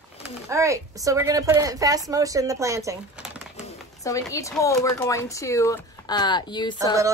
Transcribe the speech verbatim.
All right, so we're gonna put it in fast motion, the planting. So in each hole, we're going to uh, use some, a little